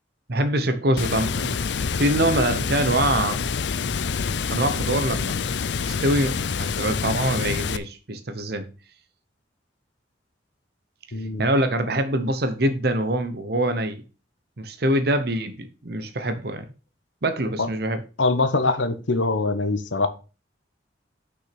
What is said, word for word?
ما بحبش الكوسه ده. في نوع من الاشكال انواع الرق دول لما تستوي بتبقى طعمها ما بيعجبنيش، بيستفزني. يعني مم. اقول لك انا بحب البصل جدا وهو وهو ني. مستوي ده بي... بي... مش بحبه يعني. باكله بس مش بحبه. هو البصل احلى بكتير وهو ني الصراحه.